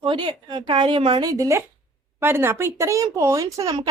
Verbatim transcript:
ഒരു കാര്യമാണ് ഇതിൽ വരുന്നത്. അപ്പോൾ ഇത്രയും പോയിന്റ്സ് നമുക്ക്